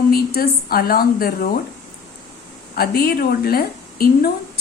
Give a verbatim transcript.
meters along the road. அதே ரோட்ல இன்னும்